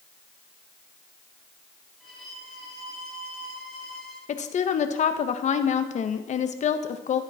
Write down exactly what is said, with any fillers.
It stood on the top of a high mountain and is built of gold